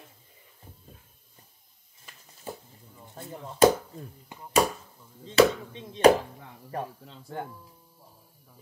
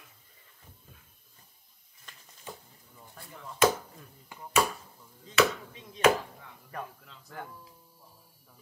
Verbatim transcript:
thấy chưa không? Ừ. Đi đi đi đi. Chào.